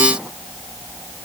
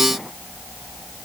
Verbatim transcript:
(no speech)